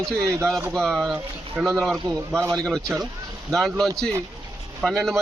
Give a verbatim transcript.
నుంచి దాదాపు ఒక రెండు వందల వరకు బాలబాలికలు వచ్చారు. దాంట్లోంచి పన్నెండు